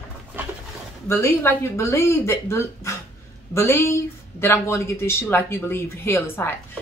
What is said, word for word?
Believe like you believe that the believe that I'm going to get this shoe like you believe hell is hot.